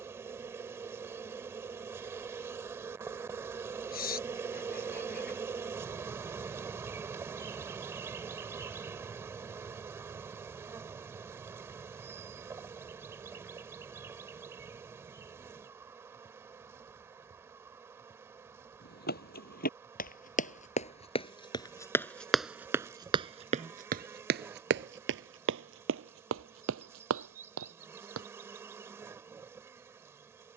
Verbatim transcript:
(no speech)